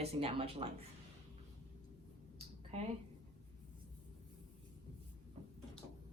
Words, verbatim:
missing that much length. Okay.